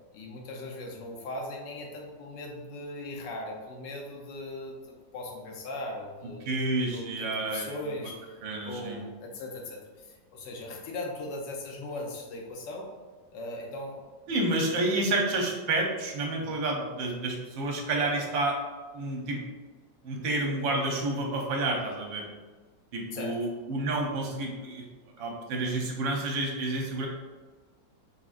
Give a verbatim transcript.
E muitas das vezes não o fazem, nem é tanto pelo medo de errar, é pelo medo de, de que possam pensar, ou O de, de ouvir que, outro tipo de já, pessoas, bacana, sim. ou etc, etcétera. Ou seja, retirando todas essas nuances da equação, ah, então, Sim, mas aí em certos aspectos, na mentalidade da- das pessoas, se calhar isso está um tipo, um termo guarda-chuva para falhar, estás a ver? certo, Tipo, o não conseguir, acaba por ter as inseguranças, as, as insegura-